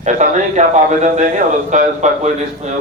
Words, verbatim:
ऐसा नहीं कि आप आवेदन देंगे और उसका इस पर कोई